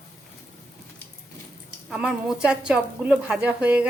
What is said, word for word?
আমার মোচার চপগুলো ভাজা হয়ে গেছে।